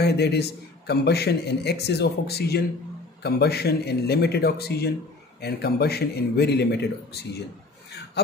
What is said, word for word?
That is combustion in excess of oxygen, combustion in limited oxygen, and combustion in very limited oxygen.